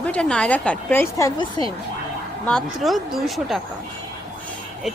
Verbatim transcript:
এটা নায়রা কাট, প্রাইস থাকবে সেম, মাত্র দুইশো টাকা।